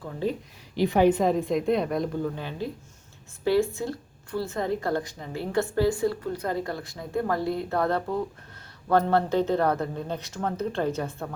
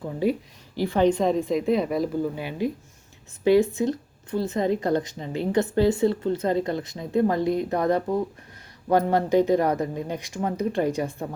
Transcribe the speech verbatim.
తీసుకోండి. ఈ ఫైవ్ శారీస్ అయితే అవైలబుల్ ఉన్నాయండి. Space silk full sari collection అండి. ఇంకా space silk full sari collection అయితే మళ్ళీ దాదాపు వన్ మంత్ అయితే రాదండి, నెక్స్ట్ మంత్కి ట్రై చేస్తాం.